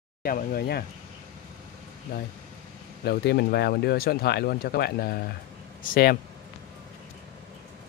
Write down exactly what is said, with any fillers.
Chào mọi người nha. Đây, đầu tiên mình vào mình đưa số điện thoại luôn cho các bạn xem.